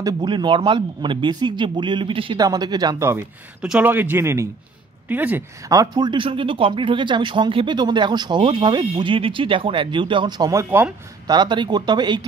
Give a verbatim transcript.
আমাদের বুলি নর্মাল মানে বেসিক যে বুলিয়ান লিপিটা সেটা আমাদেরকে জানতে হবে। তো চলো আগে জেনে নিই, ঠিক আছে। আমার ফুল টিউশন কিন্তু কমপ্লিট হয়ে গেছে, আমি সংক্ষেপে তোমাদের এখন সহজভাবে বুঝিয়ে দিচ্ছি। এখন যেহেতু এখন সময় কম, তাড়াতাড়ি করতে হবে। এই